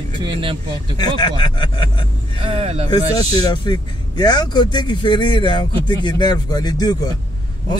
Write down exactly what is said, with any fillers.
Tu es n'importe quoi, quoi. Ah, la vache. Et ça, c'est l'Afrique. Il y a un côté qui fait rire et un côté qui énerve, quoi. Les deux, quoi. On